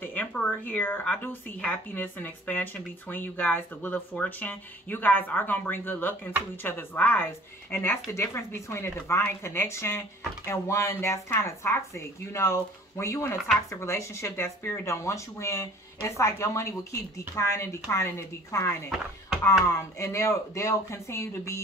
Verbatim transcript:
the Emperor here. I do see happiness and expansion between you guys. The Wheel of Fortune. You guys are going to bring good luck into each other's lives. And that's the difference between a divine connection and one that's kind of toxic. You know, when you're in a toxic relationship that spirit don't want you in, it's like your money will keep declining, declining, and declining. Um, and they'll, they'll continue to be